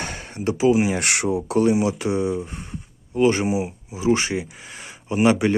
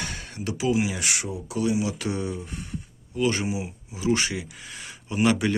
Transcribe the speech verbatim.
доповнення, що коли ми от ложимо груші одна біля